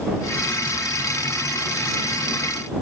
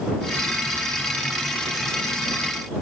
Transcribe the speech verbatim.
(no speech)